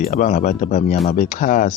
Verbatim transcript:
abangabantu abamnyama bexhasa